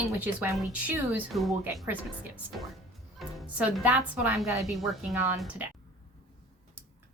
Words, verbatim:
which is when we choose who we'll get Christmas gifts for. So that's what I'm going to be working on today.